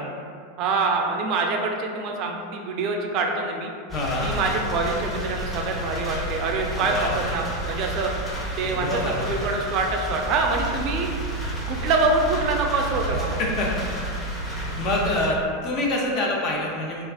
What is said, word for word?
हां आणि माझ्याकडचे तुम्हाला सांगतो ती व्हिडिओ जी काढतो ना मी, ती हां. माझ्या कॉलेजच्या मित्रांना सगळ्यात भारी वाटते. अरे काय खतरनाक! म्हणजे असं ते म्हणतात ना हो. सगळीकडे शॉर्टच शॉट. हां, म्हणजे तुम्ही कुठलं बघून कुठलं नको असं होतं मला. मग अ, तुम्ही कसं त्याला पाहिलं म्हणजे